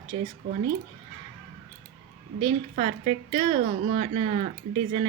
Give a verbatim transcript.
చేసుకొని దీనికి perfect design